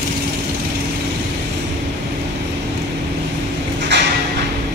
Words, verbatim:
(no speech)